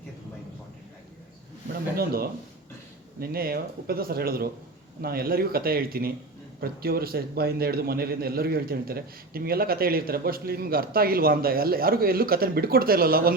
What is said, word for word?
ತುಂಬ ಇಂಪಾರ್ಟೆಂಟ್ ಆಗಿದೆ. ಮೇಡಮ್ ಇನ್ನೊಂದು, ನಿನ್ನೆ ಉಪೇಂದ್ರ ಸರ್ ಹೇಳಿದ್ರು, ನಾನು ಎಲ್ಲರಿಗೂ ಕತೆ ಹೇಳ್ತೀನಿ, ಪ್ರತಿಯೊಬ್ಬರು ಬಾಯಿಂದ ಹಿಡಿದು ಮನೆಯಿಂದ ಎಲ್ಲರಿಗೂ ಹೇಳ್ತೀನಿ ಹೇಳ್ತಾರೆ. ನಿಮಗೆಲ್ಲ ಕತೆ ಹೇಳಿರ್ತಾರೆ, ಬಟ್ ನಿಮ್ಗೆ ಅರ್ಥ ಆಗಿಲ್ವಾ ಅಂತ ಎಲ್ಲ ಯಾರಿಗೂ ಎಲ್ಲೂ ಕತೆ ಬಿಟ್ಕೊಡ್ತಾ ಇಲ್ಲಲ್ಲ.